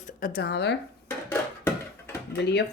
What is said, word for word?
a dollar. Really